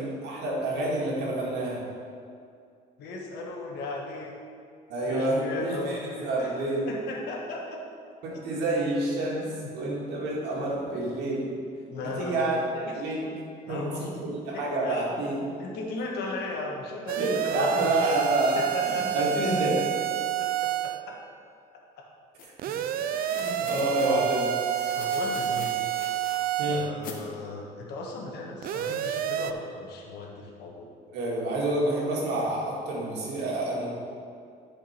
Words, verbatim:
احلى الاغاني اللي كان غناها. بيسألوا يعني. ايوه مين ايوه. بيسأل ليه. كنت زي الشمس وانت بالقمر بالليل. لا لا هتيجي لا. عندي عليك ونسيت كل حاجة بعدين. انت كبرت ولا ايه يا عم؟ شكلك انت اللي يا عم بتغني. ارتست. اه يا معلم. طب بقول لك ايه. مم. آه... انت اصلا بتعمل تسمع انجلش وكده ولا مش مودي في الموضوع؟ آه، عايز اقول لك بحب اسمع اكتر الموسيقى اجنبي.